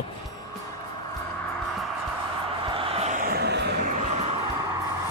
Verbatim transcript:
(no speech)